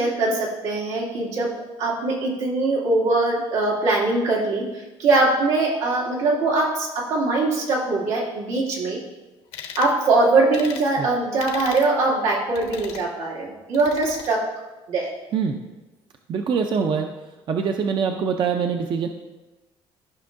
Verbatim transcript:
Share कर सकते हैं कि जब आपने इतनी ओवर अ, प्लानिंग कर ली कि आपने अ, मतलब वो आप आपका माइंड स्टक हो गया है बीच में, आप फॉरवर्ड भी नहीं जा अ, जा पा रहे हो, आप बैकवर्ड भी नहीं जा पा रहे हो। You are just stuck there. हुँ, बिल्कुल ऐसा हुआ है। अभी जैसे मैंने आपको बताया मैंने डिसीज़न